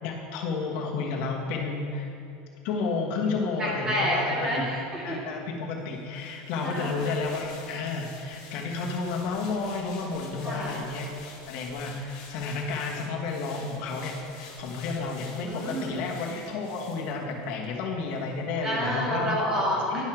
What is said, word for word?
แบบโทรมาคุยกับเราเป็น ชั่วโมง ครึ่งชั่วโมง แอะไรอปย่างเงี้ย เรลาก ๆ ใชจะ่ไหม? ผิด แปลก ๆ ผิดปกติ เราก็จะรู้ได้แล้วว่า อา การที่เขาโทรมาเม้าท์มอย โทรมาบ่น โทรคม่าอะไรา อย่างเงี้ย แสดงว่าสถานการณ์ สภาพแวดล้อมของเขาเนี่ย ของเพื่อนเราเนี่ยไม่ปกติแล้ว วันนี้โทรมาคุยนานแปลก ๆ เนี่ยต้องมีอะไรแน่ ๆ เลอย า เราก็ เรา อ๋อ